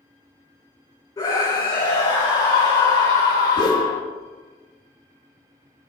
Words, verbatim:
(no speech)